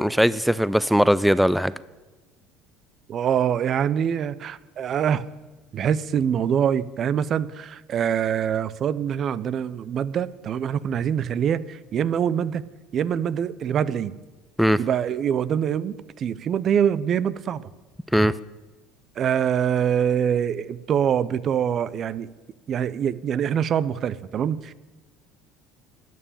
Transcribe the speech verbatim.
مش عايز يسافر بس مرة زيادة ولا حاجة. اه يعني آه بحس الموضوع يعني مثلا آه افترض ان احنا عندنا ماده تمام، احنا كنا عايزين نخليها يا اما اول ماده يا اما الماده اللي بعد العيد. مم. يبقى يبقى قدامنا ايام كتير في ماده، هي هي ماده صعبه. مم. آه بتوع بتوع يعني يعني يعني احنا شعب مختلفه تمام.